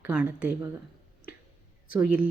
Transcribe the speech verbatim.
ಕಾಣುತ್ತೆ ಇವಾಗ. ಸೊ ಇಲ್ಲಿ